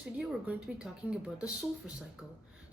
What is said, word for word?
video we're going to be talking about the sulfur cycle.